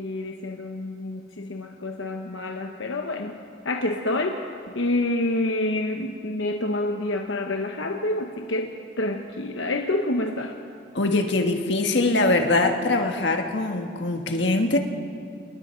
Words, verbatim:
y diciendo muchísimas cosas malas, pero bueno, aquí estoy y me he tomado un día para relajarme, así que tranquila. ¿Y tú cómo estás? Oye, qué difícil, la verdad, trabajar con, con clientes